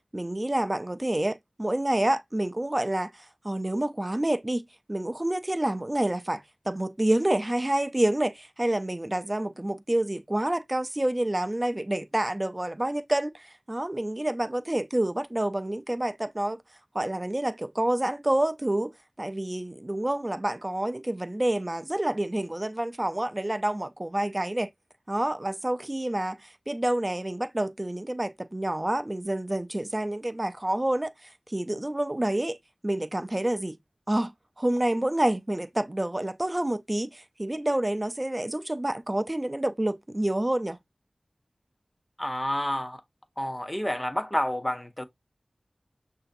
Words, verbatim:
Mình nghĩ là bạn có thể á, mỗi ngày á, mình cũng, gọi là, ờ, nếu mà quá mệt đi, mình cũng không nhất thiết là mỗi ngày là phải tập một tiếng này, hay hai tiếng này, hay là mình phải đặt ra một cái mục tiêu gì quá là cao siêu như là hôm nay phải đẩy tạ được, gọi là, bao nhiêu cân. Đó, mình nghĩ là bạn có thể thử bắt đầu bằng những cái bài tập nó, gọi là, thứ nhất là, kiểu, co giãn cơ các thứ. Tại vì, đúng không, là bạn có những cái vấn đề mà rất là điển hình của dân văn phòng á, đấy là đau mỏi cổ vai gáy này. Đó, và sau khi mà biết đâu này, mình bắt đầu từ những cái bài tập nhỏ á, mình dần dần chuyển sang những cái bài khó hơn á, thì tự dưng lúc lúc đấy ấy, mình lại cảm thấy là gì? Ờ, hôm nay mỗi ngày mình lại tập được, gọi là, tốt hơn một tí, thì biết đâu đấy nó sẽ lại giúp cho bạn có thêm những cái động lực nhiều hơn nhỉ? À, ờ, ý bạn là bắt đầu bằng từ